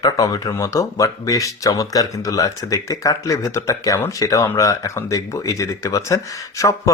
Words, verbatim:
টমেটোর মতো, বাট বেশ চমৎকার কিন্তু লাগছে দেখতে। কাটলে ভেতরটা কেমন সেটাও আমরা এখন দেখবো। এই যে দেখতে পাচ্ছেন সব